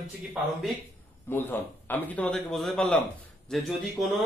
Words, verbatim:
হচ্ছে কি প্রারম্ভিক মূলধন। আমি কি তোমাদেরকে বোঝাতে পারলাম যে যদি কোনো